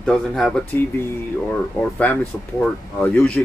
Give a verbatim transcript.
doesn't have a T V or, or family support. Uh, usually